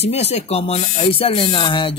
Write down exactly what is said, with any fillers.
इसमें से कॉमन ऐसा लेना है